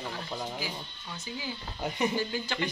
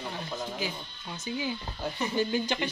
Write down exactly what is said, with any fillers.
Ano pa lang ano. Oh, sige. Medyo